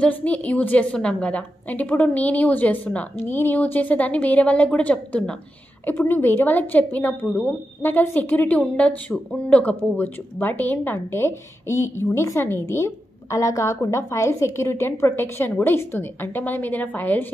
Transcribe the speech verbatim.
యూజర్స్ని use చేస్తున్నాం కదా. అంటే ఇప్పుడు నేను యూజ్ చేస్తున్నా, నేను యూజ్ చేసేదాన్ని వేరే వాళ్ళకి కూడా చెప్తున్నా. ఇప్పుడు నేను వేరే వాళ్ళకి చెప్పినప్పుడు నాకు అది సెక్యూరిటీ ఉండొచ్చు, ఉండకపోవచ్చు. బట్ ఏంటంటే ఈ యూనిక్స్ అనేది అలా కాకుండా ఫైల్ సెక్యూరిటీ అండ్ ప్రొటెక్షన్ కూడా ఇస్తుంది. అంటే మనం ఏదైనా ఫైల్